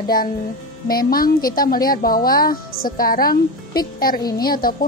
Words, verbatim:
Dan memang kita melihat bahwa sekarang peak air ini ataupun